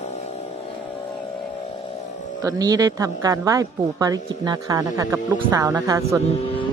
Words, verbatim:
ตอนนี้ได้ทำการไหว้ปู่ปาริจิตนาคานะคะกับลูกสาวนะคะส่วน